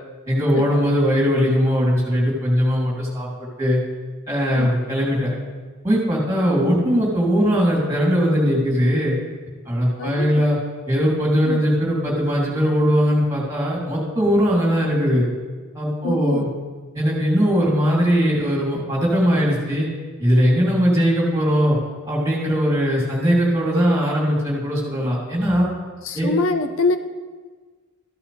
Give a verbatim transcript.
எங்க ஓடும்போது வயிறு வலிக்குமோ அப்படின்னு சொல்லிட்டு கொஞ்சமா மட்டும் சாப்பிட்டு அ கிளம்பிட்டேன். போய் பார்த்தா ஒட்டுமொத்த ஊரும் அங்க திரண்டு வந்து நிக்குது. அட பாவிங்களா! ஏதோ கொஞ்சம் நெஞ்ச பேரு பத்து, பதினைந்து பேர் ஓடுவாங்கன்னு பார்த்தா, மொத்த ஊரும் அங்க தான் இருக்குது. அப்போ எனக்கு இன்னும் ஒரு மாதிரி ஒரு பதட்டம் ஆயிடுச்சு. இதுல எங்க நம்ம ஜெயிக்க போறோம்? அப்படிங்கிற ஒரு சந்தேகத்தோட தான் ஆரம்பிச்சேன்னு கூட சொல்லலாம். ஏன்னா, எ சுமார் எத்தன